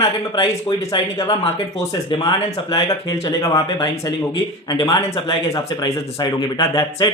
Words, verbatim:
Market में price कोई decide नहीं कर रहा, market forces, demand and supply का खेल चलेगा, वहां पे बाइंग सेलिंग होगी एंड डिमांड एंड सप्लाई के हिसाब से प्राइसेस डिसाइड होंगे बेटा, दैट्स इट।